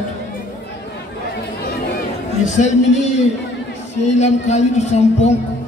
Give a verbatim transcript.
Mi salmini Seylam Kalidou Sampong